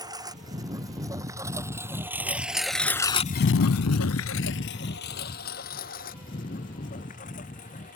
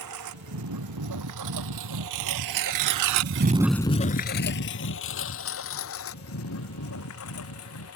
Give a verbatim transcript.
(no speech)